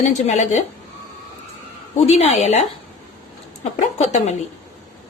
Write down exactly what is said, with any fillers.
பதினஞ்சு மிளகு, புதினா இலை, அப்புறம் கொத்தமல்லி.